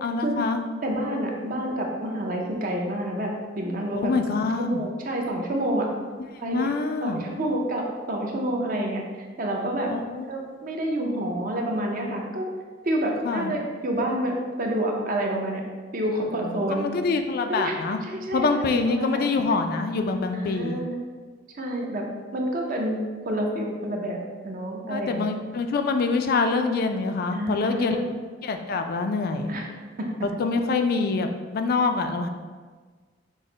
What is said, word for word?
คือเอานะคะแต่บ้านอะบ้านกับมหาลัยคือไกลมากแบบบิ่มนั่งรถโอ้ แบบ my สองชั่ว god โมงใช่สองชั่วโมงอะไปมาสองกชั่วโมงกลับสองชั่วโมงอะไรอย่างเงี้ยแต่เราก็แบบโอ้เออไม่ได้อยู่หออะไรประมาณเนี้ยค่ะก็ฟีลแบบน่าจะค่ะอยู่บ้านแบบสะดวกอะไรประมาณเนี้ยฟีลคอมฟอร์ z โซนก็มันก็ดีคนละแบบนะใช่ใช่เพราะบางปีนี่ก็ไม่ได้อยู่หอนะอยู่บางบางปีอ่าใช่แบบมันก็เป็นคนละฟีลคนละแบบอะเนาะอะไรอย่างเงี้ยก็แต่บางบางช่วงมันมีวิชาเลิกเย็นไงคะอ่พอเลิกเย็นาเกลียดกลับแล้วเหนื่อยรถก็ไม่ค่อยมีแบบบ้านนอกอ่ะเรา